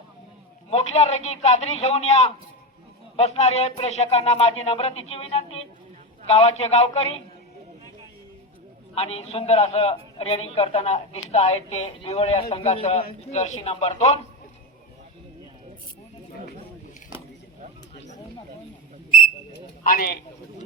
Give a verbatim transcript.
मोठल्या रगी कादरी घेऊन या. बसणारे प्रेक्षकांना माझी नम्रतेची विनंती. गावाचे गावकरी आणि सुंदर असं रेडिंग करताना दिसत आहेत ते निवळ या संघाचं जर्सी नंबर दोन. आणि